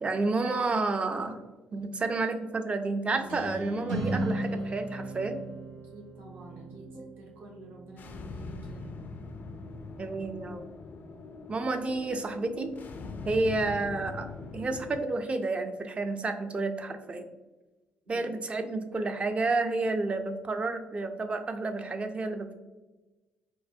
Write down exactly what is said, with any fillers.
يعني ماما بتسلم عليك الفترة دي. انت عارفة ان ماما دي اغلى حاجة في حياتي حرفيا. أكيد طبعا، أكيد ست الكل، ربنا يخليها ليكي. امين يا رب. ماما دي صاحبتي. هي هي صاحبتي الوحيدة يعني في الحياة من ساعة ما اتولدت حرفيا. هي اللي بتساعدني في كل حاجة، هي اللي بتقرر يعتبر أغلب الحاجات، هي اللي